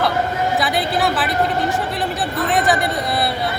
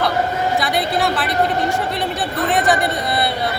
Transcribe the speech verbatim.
যাদের কিনা বাড়ি থেকে তিনশো কিলোমিটার দূরে যাদের